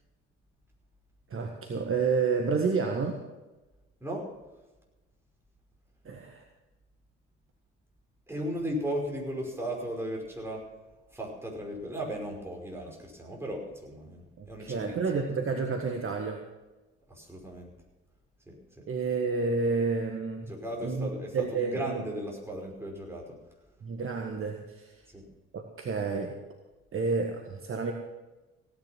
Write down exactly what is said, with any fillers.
Cacchio, è brasiliano? No? È uno dei pochi di quello stato ad avercela fatta tra virgolette. Vabbè, non pochi, dai, non scherziamo, però insomma è Ok, però hai un'eccellenza. detto che ha giocato in Italia. Assolutamente. Sì, sì. Ehm, Giocato è stato, è stato un eh, grande della squadra in cui ha giocato. grande. Sì. Ok. Eh, sarà,